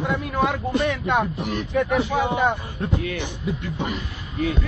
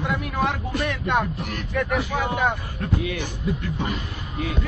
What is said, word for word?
Para mí no argumenta que te falta. Yeah. Yeah.